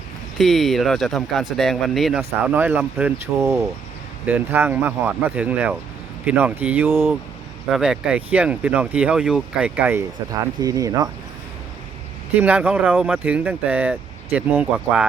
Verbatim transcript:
ที่เราจะทำการแสดงวันนี้เนาะสาวน้อยลำเพลินโชว์เดินทางมาหอดมาถึงแล้วพี่น้องที่อยู่ระแวกไก่เคียงพี่น้องที่เฮาอยู่ไก่ไก่สถานที่นี่เนาะทีมงานของเรามาถึงตั้งแต่เจ็ดโมงกว่า